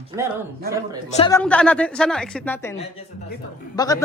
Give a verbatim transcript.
Meron, siyempre. Saan ang daan natin? Saan ang exit natin? Bakit